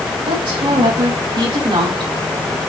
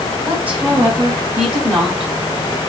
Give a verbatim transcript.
But, however, he did not.